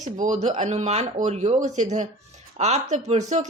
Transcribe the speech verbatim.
बोध, अनुमान और योग सिद्ध आप्त पुरुषों